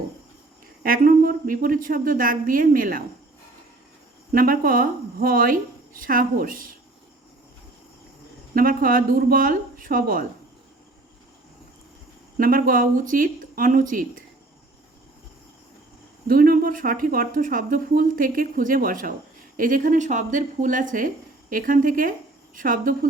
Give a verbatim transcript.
এক নম্বর বিপরীত শব্দ দাগ দিয়ে মেলাও। নাম্বার ক ভয় সাহস। নাম্বার খ দুর্বল সবল। নাম্বার গ উচিত অনুচিত। দুই নম্বর সঠিক অর্থ শব্দ ফুল থেকে খুঁজে বসাও। এই যেখানে শব্দের ফুল আছে এখান থেকে শব্দ ফুল